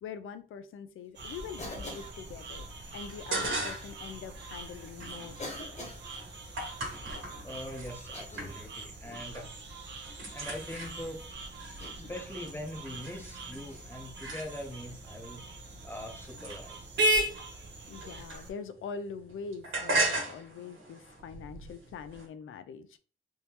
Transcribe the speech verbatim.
where one person says, we will handle it together, and the other person end up handling most. Uh, yes, absolutely. And and I think uh, especially when we miss you and together means I will uh, supervise. Yeah, there's always, always, always this financial planning in marriage.